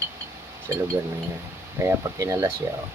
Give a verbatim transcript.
sa lugar na yan. Kaya pag kinalas siya, oh,